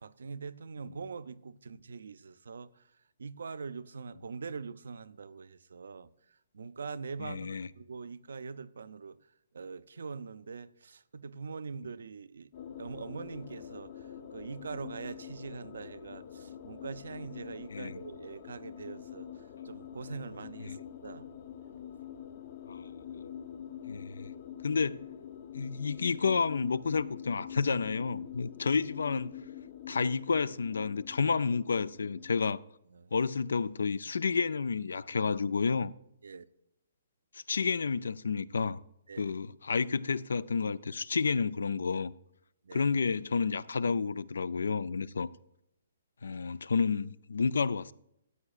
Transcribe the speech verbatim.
박정희 대통령 공업 입국 정책이 있어서 이과를 육성한 공대를 육성한다고 해서 문과 네 반으로 네. 그리고 이과 여덟 반으로 어, 키웠는데 그때 부모님들이 어머, 어머님께서 그 이과로 가야 취직한다 해가 문과 취향인 제가 이과에 네. 가게 되어서 좀 고생을 많이 네. 했습니다. 네. 근데 이, 이과 하면 먹고 살 걱정 안 하잖아요. 저희 집안은 다 이과였습니다. 근데 저만 문과였어요. 제가 어렸을 때부터 이 수리 개념이 약해가지고요. 예. 수치 개념 있지 않습니까? 네. 그 아이큐 테스트 같은 거 할 때 수치 개념 그런 거 네. 그런 게 저는 약하다고 그러더라고요. 그래서 어, 저는 문과로 왔어요.